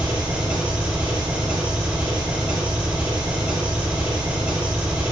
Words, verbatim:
(no speech)